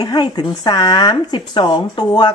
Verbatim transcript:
ให้ถึงสามสิบสองตัว